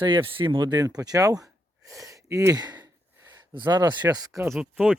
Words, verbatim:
Це я в сім годин почав. І зараз ще скажу точно.